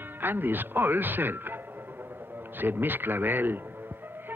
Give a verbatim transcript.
and his old self, said Miss Clavel.